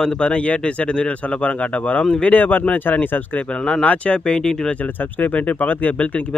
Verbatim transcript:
வந்து பார்த்தீங்கன்னா A to set இந்த வீடியோ சொல்ல போகிறோம் காட்ட போகிறோம். வீடியோ பார்த்து சேனல் நீ சப்ஸ்கிரைப் பண்ணலாம். நாச்சியா பெயிண்டிங் டூல் சேனல் சப்ஸ்கிரைப் பண்ணிட்டு பக்கத்துக்கு பெல் கிளிக்